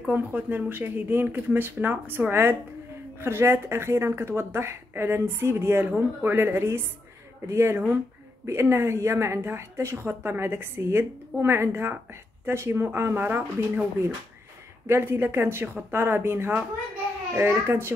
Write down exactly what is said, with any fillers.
كم خوتنا المشاهدين، كيف ما شفنا سعاد خرجات اخيرا كتوضح على النسيب ديالهم وعلى العريس ديالهم بانها هي ما عندها حتى شي خطه مع داك السيد وما عندها حتى شي مؤامره بينها وبينه. قالت الا كانت شي خطه راه بينها، الا كانت شي